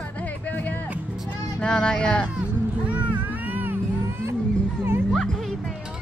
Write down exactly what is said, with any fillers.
Got the hay bale yet? No, not yet. What hay bale?